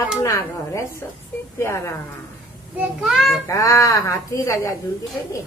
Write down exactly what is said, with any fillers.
अपना घर है सबसे प्यारा। देखा देखा हाथी राजा झूल के